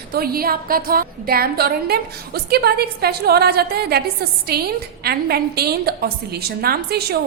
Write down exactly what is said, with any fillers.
तो ये आपका था डैम्प्ड और अनडैम्प्ड। उसके बाद एक स्पेशल और आ जाता है, that is sustained and maintained oscillation. नाम से शो